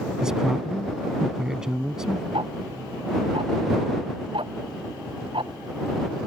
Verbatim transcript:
his property. Look like John Lexman.